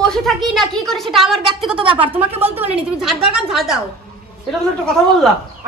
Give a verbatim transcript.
বসে থাকি না কি করে সেটা আমার ব্যক্তিগত ব্যাপার, তোমাকে বলতে বলিনি। তুমি ঝাড় দাও, ঝাড় দাও। এটা তো একটা কথা বললা।